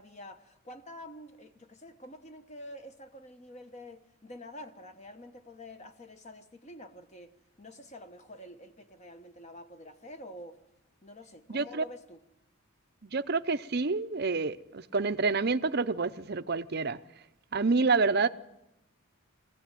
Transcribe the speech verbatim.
vía. ¿Cuánta, yo qué sé, cómo tienen que estar con el nivel de, de nadar para realmente poder hacer esa disciplina? Porque no sé si a lo mejor el, el peque realmente la va a poder hacer o no lo sé. ¿Cómo yo creo, lo ves tú? Yo creo que sí, eh, pues con entrenamiento creo que puedes hacer cualquiera. A mí la verdad